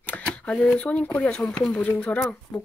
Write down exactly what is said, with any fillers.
아는 소닝코리아 전폰 보증서랑 뭐